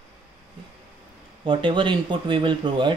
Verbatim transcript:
whatever input we will provide,